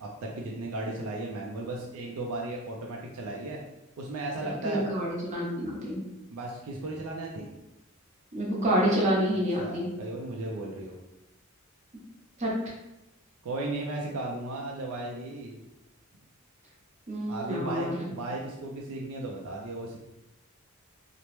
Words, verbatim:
अब तक की जितनी गाड़ी चलाई है मैनुअल, बस एक दो बार ये ऑटोमेटिक चलाई है। उसमें ऐसा लगता मुझे है गाड़ी चलानी नहीं आती। बस किसको नहीं चलाने आती। मेरे को गाड़ी चलानी ही नहीं अच्छा, आती। कहीं और मुझे बोल रही हो। थट। कोई नहीं, मैं सिखा दूंगा जब आएगी। हम्म, अभी बाइक यार। बाइक स्कूटी सीखनी है तो बता दिया वो।